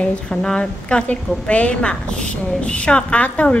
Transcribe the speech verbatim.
phần nó có cái củ bé mà so cá tàu